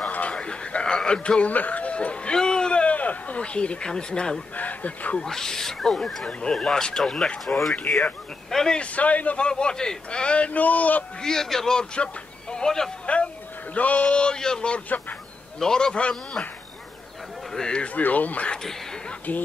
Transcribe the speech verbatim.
Aye, until nightfall. You there! Oh, here he comes now. The poor soul. Will no last till nightfall out here. Any sign of her, Watty? Uh, no, up here, your lordship. And what of him? No, your lordship, nor of him. And praise the Almighty.